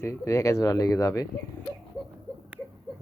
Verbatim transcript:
তো এক জোড়া লেগে যাবে।